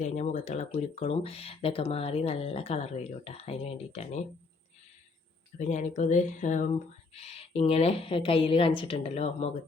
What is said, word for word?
കഴിഞ്ഞാൽ മുഖത്തുള്ള കുരുക്കളും ഇതൊക്കെ മാറി നല്ല കളർ വരും കേട്ടോ. അതിന് വേണ്ടിയിട്ടാണ്. അപ്പോൾ ഞാനിപ്പോൾ ഇത് ഇങ്ങനെ കയ്യിൽ കാണിച്ചിട്ടുണ്ടല്ലോ, മുഖത്ത്